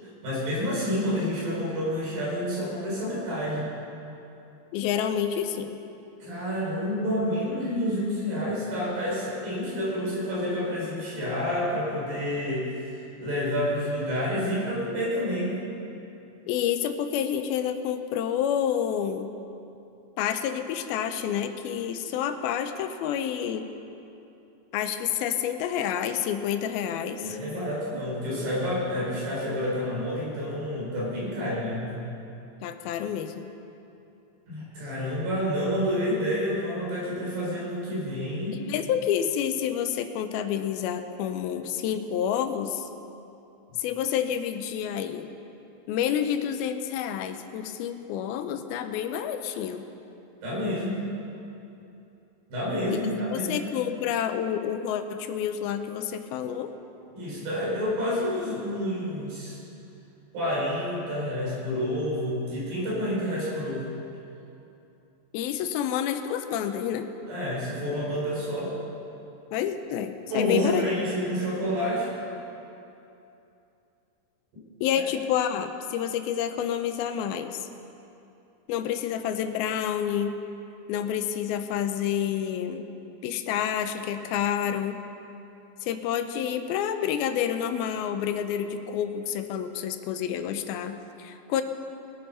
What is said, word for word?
Mas mesmo assim, quando a gente foi comprar o recheado, a gente só comprou essa metade. Geralmente sim. Caramba, menos de duzentos reais. Tá, tá excelente. Dá pra você fazer pra presentear, pra poder levar pros lugares e pra comer também. E isso porque a gente ainda comprou pasta de pistache, né? Que só a pasta foi, acho que sessenta reais, cinquenta reais. Não é barato não, porque eu saiba, a pistache agora tá na moda, então tá bem carinho. Tá caro mesmo. Caramba, não, adorei a ideia. Vou anotar aqui pra fazer ano que vem. Mesmo que se, se você contabilizar como cinco ovos, se você dividir aí menos de duzentos reais por cinco ovos, dá bem baratinho. Dá mesmo, dá E mesmo, se dá você mesmo. comprar o, o Hot Wheels lá que você falou, Isso, dá, deu quase uns, uns quarenta reais por ovo, de trinta a quarenta reais por ovo. isso somando as duas bandas, né? É, se for uma banda só. Mas é, sai bem Ovo barato. preenche com chocolate. E aí, É, tipo, ah, se você quiser economizar mais, não precisa fazer brownie, não precisa fazer pistache, que é caro. Você pode ir para brigadeiro normal, brigadeiro de coco, que você falou que sua esposa iria gostar.